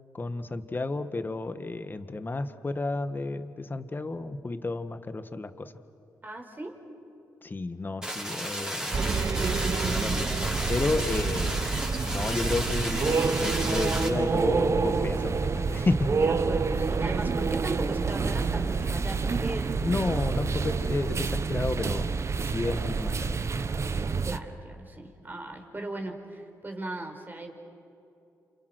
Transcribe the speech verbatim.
con Santiago, pero eh, entre más fuera de, de Santiago, un poquito más caros son las cosas. Ah, sí. Sí, no, sí, eh, es una barbaridad. Pero eh, no, yo creo que el, el estilo de vida hay que compensa. Ya, pues. Además, ¿por qué tampoco es extravagante allá? Porque, No, tampoco es, es exagerado, pero sí es bastante más caro. claro, claro, sí. Ay, pero bueno, pues nada, o sea,